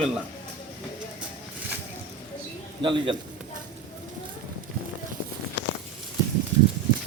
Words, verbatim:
না জানি কেন